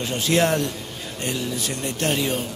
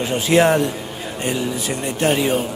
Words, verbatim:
Social, el secretario